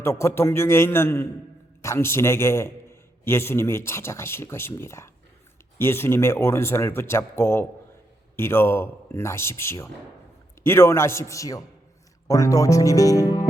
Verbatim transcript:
또 고통 중에 있는 당신에게 예수님이 찾아가실 것입니다. 예수님의 오른손을 붙잡고 일어나십시오. 일어나십시오. 오늘도 주님이